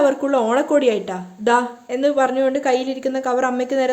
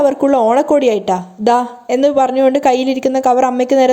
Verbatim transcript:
അവർക്കുള്ള ഓണക്കോടി ആയിട്ടാ ദാ എന്ന് പറഞ്ഞുകൊണ്ട് കയ്യിലിരിക്കുന്ന കവർ അമ്മയ്ക്ക് നേരെ